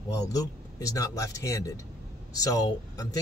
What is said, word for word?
Well, Luke is not left-handed. So I'm thinking